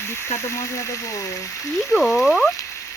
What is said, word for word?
বিখ্যাত মশলা দেবো। কি গো?